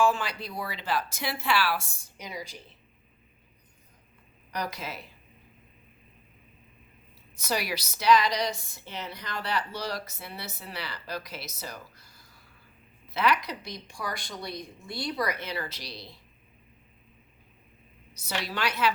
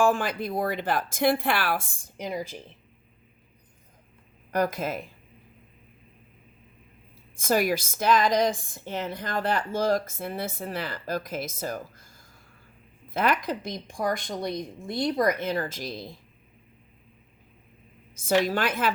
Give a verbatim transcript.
all might be worried about. tenth house energy. Okay. So your status and how that looks and this and that. Okay, so that could be partially Libra energy. So you might have